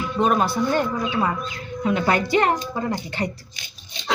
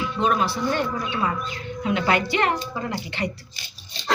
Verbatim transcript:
বড় মাছ আনলে এরপরে তোমার সামনে বাইজা করে নাকি খাইতো।